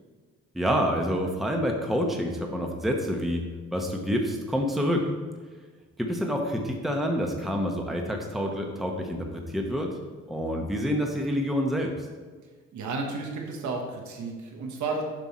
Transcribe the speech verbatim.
Ja, also vor allem bei Coachings hört man oft Sätze wie, was du gibst, kommt zurück. Gibt es denn auch Kritik daran, dass Karma so alltagstauglich interpretiert wird? Und wie sehen das die Religionen selbst? Ja, natürlich gibt es da auch Kritik. Und zwar